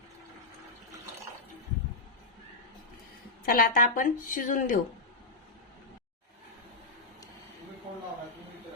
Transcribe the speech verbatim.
चला आता आपण शिजून देऊ.